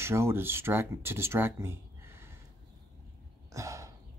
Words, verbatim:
show to distract to distract me.